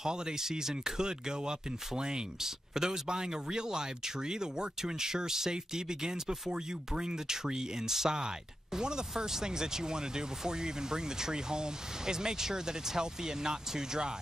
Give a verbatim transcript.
holiday season could go up in flames. For those buying a real live tree, the work to ensure safety begins before you bring the tree inside. One of the first things that you want to do before you even bring the tree home is make sure that it's healthy and not too dry.